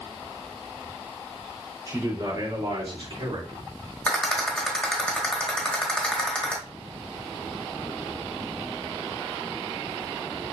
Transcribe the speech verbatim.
She did not analyze his character.